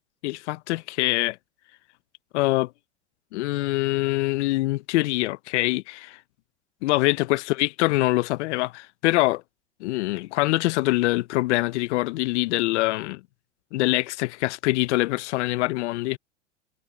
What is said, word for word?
Il fatto è che, uh, mm, in teoria, ok, ovviamente questo Victor non lo sapeva, però mm, quando c'è stato il, il problema, ti ricordi lì del, um, dell'Hextech che ha spedito le persone nei vari mondi?